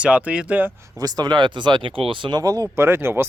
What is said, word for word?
десятий йде, виставляєте заднє колесо на валу, переднє у вас